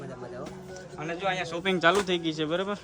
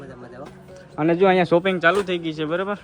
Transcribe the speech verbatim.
અને જો અહીંયા શોપિંગ ચાલુ થઈ ગઈ છે બરાબર.